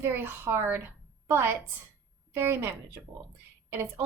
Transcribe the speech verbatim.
very hard, but very manageable. And it's